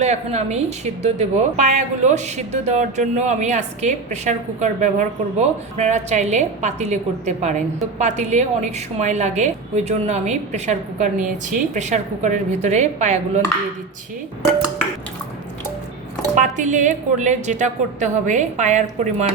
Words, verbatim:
এখন আমি সিদ্ধ দেব। পায়াগুলো সিদ্ধ দেওয়ার জন্য আমি আজকে প্রেসার কুকার ব্যবহার করব। আপনারা চাইলে পাতিলে করতে পারেন, তো পাতিলে অনেক সময় লাগে, ওই জন্য আমি প্রেসার কুকার নিয়েছি। প্রেসার কুকারের ভিতরে পায়াগুলো দিয়ে দিচ্ছি। পাতিলে করলে যেটা করতে হবে, পায়ার পরিমাণ